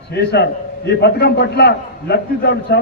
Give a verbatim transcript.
చేశారు. ఈ పథకం పట్ల లబ్ధిదారులు చాలా